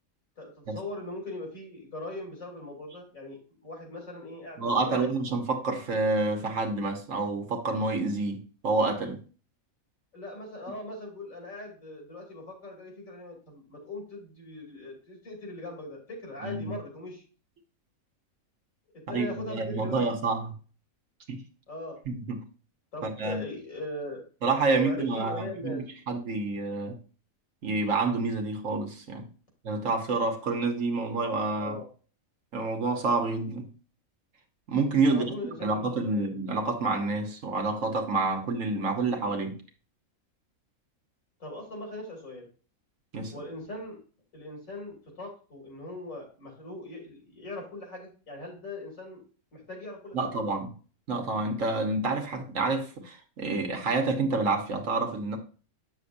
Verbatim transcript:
ت تتصوّر إن ممكن يبقى في جرايم بسبب الموضوع ده؟ يعني واحد مثلًا إيه قاعد هو قتله مثلًا عشان فكر في في حد مثلا أو فكر إن هو يأذيه فهو قتله. لأ مثلًا آه، مثلًا بيقول أنا قاعد دلوقتي بافكّر جه لي فكرة إن طب ما تقوم تدّي ت تقتل اللي جنبك ده، فكرة عادي مم. مرّت ومشيت. التاني أيوة هياخدها بالإيد الموضوع دلوقتي. صعب. آه. طب آآ صراحة لو يمين عرفت ما نوايا الناس أحبش حد ي- يبقى عنده الميزة دي خالص يعني. لما تعرف تقرا أفكار الناس دي الموضوع يبقى آه. يبقى موضوع صعب جدا. ممكن يقضي أظن أصلاً الإنسان علاقات ال- العلاقات مع الناس وعلاقاتك مع كل ال- مع كل اللي حواليك. طب أصلًا بقى خلّيني أسأل سؤال، هو يسأل. الإنسان الإنسان في طاقته إن هو مخلوق ي يعرف كل حاجة؟ يعني هل ده الإنسان محتاج يعرف كل لا حاجة؟ طبعا. لا طبعا انت انت عارف ح- عارف إيه، حياتك انت بالعافية هتعرف ان